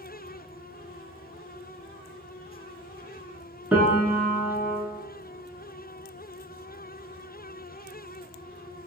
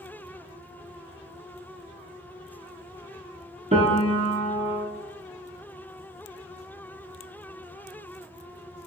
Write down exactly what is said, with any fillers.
(no speech)